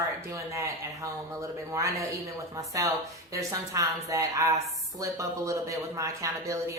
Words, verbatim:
start doing that at home a little bit more. I know even with myself, there's sometimes that I slip up a little bit with my accountability